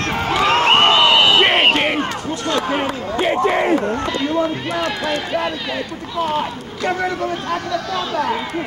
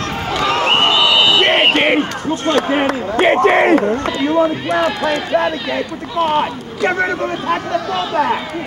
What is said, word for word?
Yeah, D! Good play, Danny. Yeah, D! You on the ground playing Saturday with the guard. Get rid of him and tack the ball back.